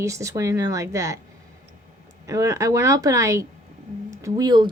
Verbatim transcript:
This went in there like that. I went, I went up and I wheeled